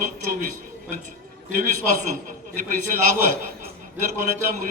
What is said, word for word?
चोवीस तेवीस पासून हे पैसे लागू आहेत. जर कोणाच्या